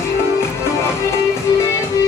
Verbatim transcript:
(no speech)